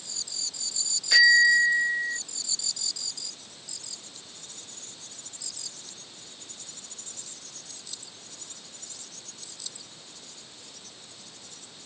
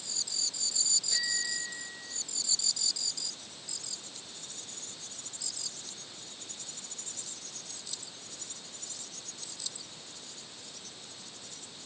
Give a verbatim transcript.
(no speech)